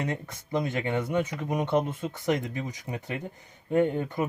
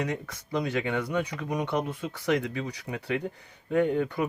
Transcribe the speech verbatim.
beni kısıtlamayacak en azından. Çünkü bunun kablosu kısaydı, bir buçuk metreydi ve problem